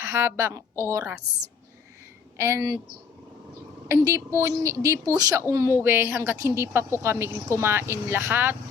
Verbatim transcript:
habang oras. And hindi po, hindi po siya umuwi hanggat hindi pa po kami kumain lahat.